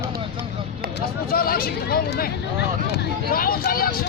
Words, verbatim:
우자 낚시 가고 네. 자 우자 낚시.